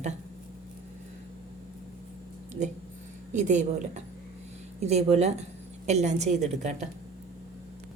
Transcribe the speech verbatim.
കേട്ടോ. ഇതേപോലെ ഇതേപോലെ എല്ലാം ചെയ്തെടുക്കാം കേട്ടോ.